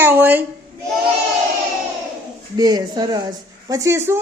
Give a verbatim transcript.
હોય બે. સરસ. પછી શું